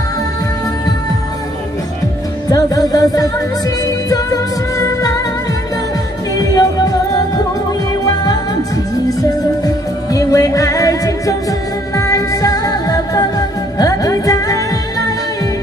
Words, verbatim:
走走走走，心中是那年的你，又何苦一往情深？因为爱情总是难舍难分，何必在？